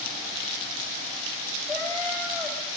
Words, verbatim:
(no speech)